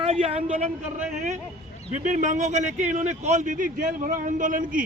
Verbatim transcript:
आज ये आंदोलन कर रहे हैं विभिन्न मांगों को लेके। इन्होंने कॉल दी थी जेल भरो आंदोलन की।